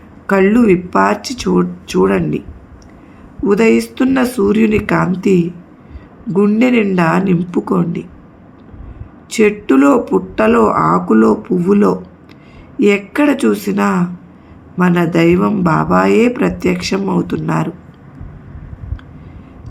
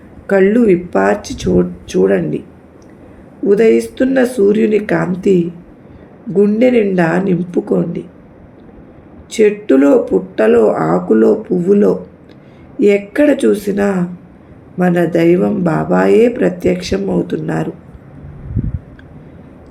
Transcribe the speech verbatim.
కళ్ళు విప్పార్చి చూ చూడండి. ఉదయిస్తున్న సూర్యుని కాంతి గుండె నిండా నింపుకోండి. చెట్టులో, పుట్టలో, ఆకులో, పువ్వులో ఎక్కడ చూసినా మన దైవం బాబాయే ప్రత్యక్షం అవుతున్నారు.